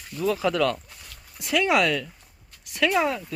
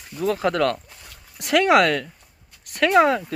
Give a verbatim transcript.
누가 가더라. 생알 생알 그